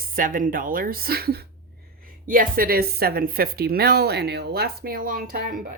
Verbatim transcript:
seven dollars. Yes, it is seven fifty mil and it'll last me a long time, but